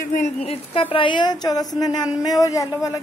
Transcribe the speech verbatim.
इसका प्राइस चौदह सौ निन्यानवे और येलो वाला